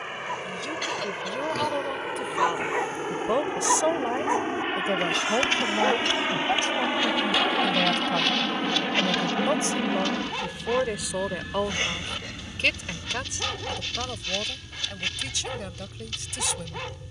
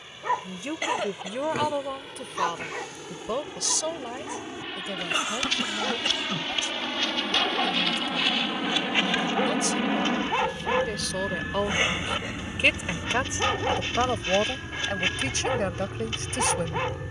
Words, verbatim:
You can give your other one to Father. The boat was so light that they went home from market much more quickly than they had come, and it did not seem long before they saw their own house. Kit and Kat had a pan of water and were teaching their ducklings to swim.